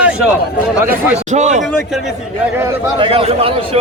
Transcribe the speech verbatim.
বারোশো